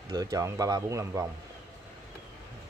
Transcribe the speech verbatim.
lựa chọn ba ba bốn năm vòng.